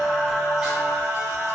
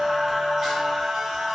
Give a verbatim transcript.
(no speech)